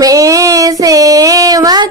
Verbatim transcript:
हे सेवक